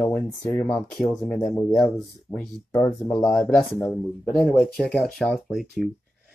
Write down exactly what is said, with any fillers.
When Serial Mom kills him in that movie, that was when he burns him alive, but that's another movie. But anyway, check out Child's Play two.